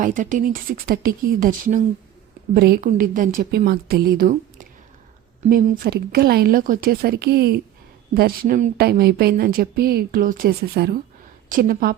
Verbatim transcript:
Five thirty నుంచి six థర్టీకి దర్శనం బ్రేక్ ఉండిద్దని చెప్పి మాకు తెలీదు. మేము సరిగ్గా లైన్లోకి వచ్చేసరికి దర్శనం టైం అయిపోయిందని చెప్పి క్లోజ్ చేసేసారు. చిన్న పాప